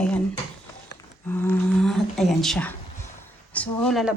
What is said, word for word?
Ayan. Uh, at ayan siya. So, lalabas